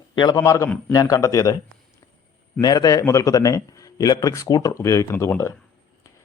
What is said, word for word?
എളുപ്പമാർഗം ഞാൻ കണ്ടെത്തിയത് നേരത്തെ മുതൽക്ക് തന്നെ ഇലക്ട്രിക് സ്കൂട്ടർ ഉപയോഗിക്കുന്നത് കൊണ്ട്